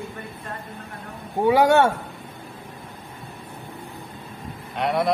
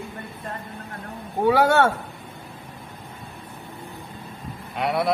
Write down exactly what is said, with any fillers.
Kulang ah. Ano na?